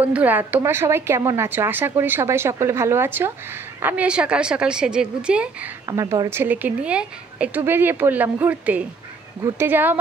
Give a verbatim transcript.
বন্ধুরা তোমরা সবাই কেমন আছো? আশা করি সবাই সকলে ভালো আছো। আমি সকাল সকাল সেজে গুজে আমার বড় ছেলেকে নিয়ে একটু বেরিয়ে পড়লাম ঘুরতে ঘুরতে যাওয়া